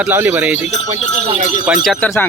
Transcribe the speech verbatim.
लावली बरं याची पंच्याहत्तर सांगायची पंच्याहत्तर सांग